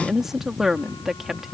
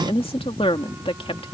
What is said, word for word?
innocent allurement that kept